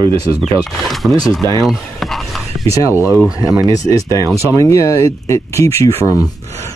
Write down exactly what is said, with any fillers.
This is because when this is down, you see how low, I mean, it's, it's down. So, I mean, yeah, it, it keeps you from